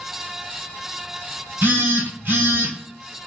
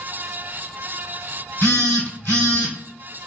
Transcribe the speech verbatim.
(no speech)